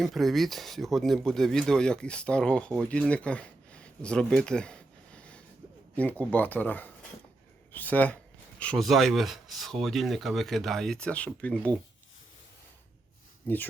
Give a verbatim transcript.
Всім привіт! Сьогодні буде відео, як із старого холодильника зробити інкубатора. Все, що зайве з холодильника, викидається, щоб він був нічого.